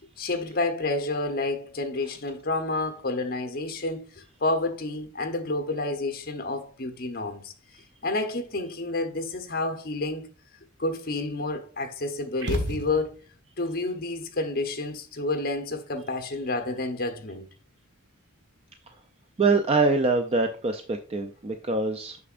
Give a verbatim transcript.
shaped by pressure like generational trauma, colonization, poverty, and the globalization of beauty norms. And I keep thinking that this is how healing could feel more accessible if we were to view these conditions through a lens of compassion rather than judgment. Well, I love that perspective because